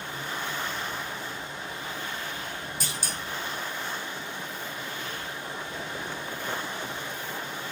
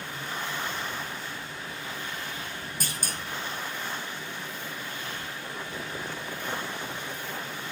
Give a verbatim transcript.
(no speech)